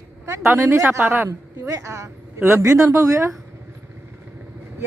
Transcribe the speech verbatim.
Kan tahun ini W A, saparan. Di W A. Lebih tanpa W A?